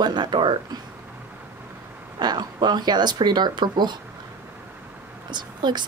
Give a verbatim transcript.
wasn't that dark. Oh, well, yeah, that's pretty dark purple. That's what it looks